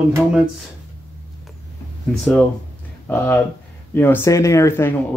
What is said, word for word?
helmets, and so uh, you know, sanding everything